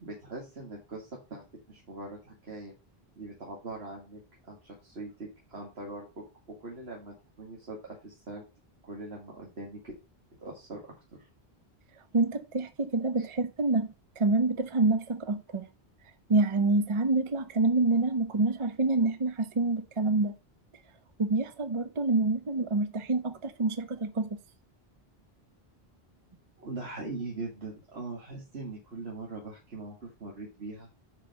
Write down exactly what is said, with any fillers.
بتحس إن القصة بتاعتِك مش مجرد حكاية، دي بتعبّر عنِك، عن شخصيتِك، عن تجاربِك، وكل لمّا تكوني صادقة في السرد، كل لمّا قدّامِك يتأثّر أكتر. وأنت بتحكي كده بتحس إنك كمان بتفهم نَفْسك أكتر، يعني ساعات بيطلع كلام مننا ما كناش عارفين إن إحنا حاسين بالكلام ده، وبيحصل برضه لمّا إن إحنا بنبقى مرتاحين أكتر في مشاركة القصص. وده حقيقي جدًا، أنا لاحظت إني كل مرّة باحكي مواقف مرّيت بيها